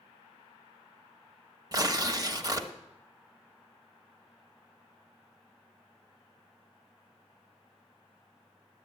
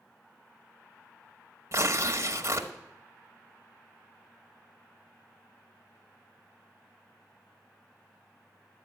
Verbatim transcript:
(no speech)